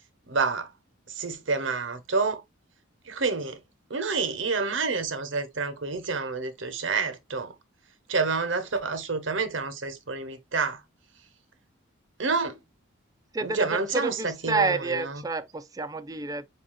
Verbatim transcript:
va sistemato e quindi noi, io e Mario siamo stati tranquillissimi, abbiamo detto certo, cioè abbiamo dato assolutamente la nostra disponibilità. Non, Siete cioè, le ma non siamo persone più stati noi, serie, no? cioè possiamo dire.